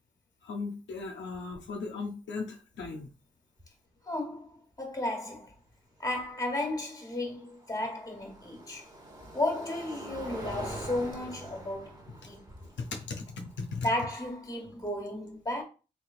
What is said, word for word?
um, t- uh, for the umpteenth time. Oh, a classic. I haven't read that in an age. What do you love so much about it that you keep going back?